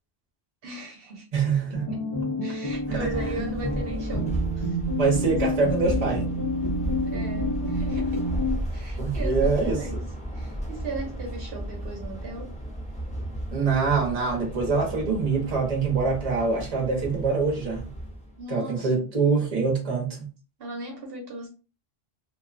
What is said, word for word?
Hoje aí não vai ter nem show. Vai ser café com Deus Pai. É. Porque é isso. Exatamente. E será que teve show depois no hotel? Não, não. Depois ela foi dormir, porque ela tem que ir embora pra. Acho que ela deve ter ido embora hoje já. Porque ela tem que Nossa, fazer tour em outro canto. ela nem aproveitou